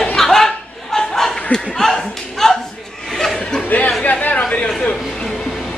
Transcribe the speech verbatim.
Damn, we got that on video too.